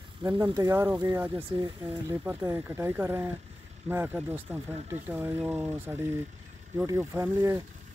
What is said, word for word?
गंदम तैयार हो गई, आज असी लेपर ते कटाई कर रहे हैं। मैं आखिर दोस्तों टिकटॉक जो साड़ी यूट्यूब फैमिली है